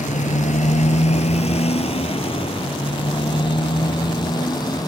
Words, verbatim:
(no speech)